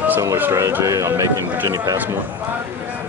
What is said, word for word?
Similar strategy on making Virginia pass more?